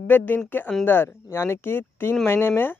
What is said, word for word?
नब्बे दिन के अंदर यानी कि तीन महीने में